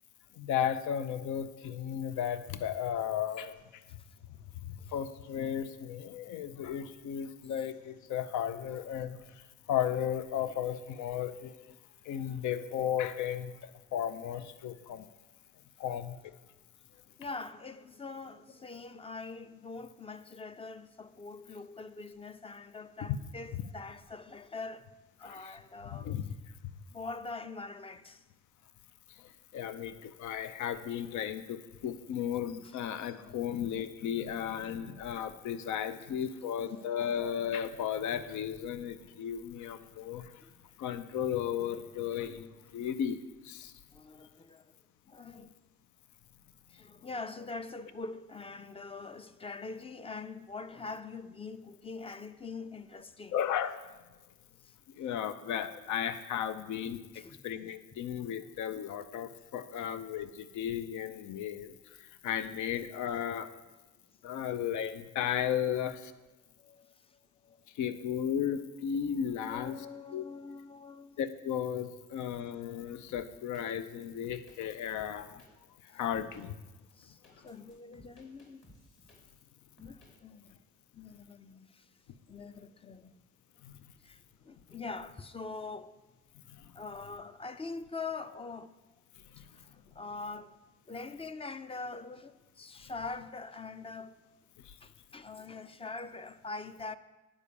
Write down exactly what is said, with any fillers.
That's another thing that uh, frustrates me. It, it feels like it's a harder and harder of a small, independent farmers to com- compete. Yeah, it's uh, same. I don't much rather support local business and uh, practice that's uh, better and uh, for the environment. Yeah, me too. I have been trying to cook more uh, at home lately, and uh, precisely for the for that reason, it gives me a more control over the ingredients. Yeah, so that's a good and uh, strategy. And what have you been cooking? Anything interesting? Yeah, well, I have been experimenting with a lot of uh, vegetarian meals. I made a, a lentil shepherd last week that was uh, surprisingly uh, hearty. सब्जी लेने जाएंगे ना ले रखा है Yeah, so uh, I think uh, uh, uh, plantain and uh, shard and uh, uh, yeah, shard pie that